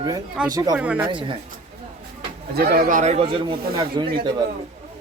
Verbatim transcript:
অল্প পরিমাণ আছে, হ্যাঁ যেটা হবে আড়াই গজের মতন একজনই নিতে পারবে।